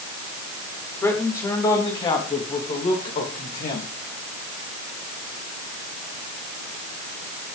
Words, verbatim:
Breton turned on the captive with a look of contempt.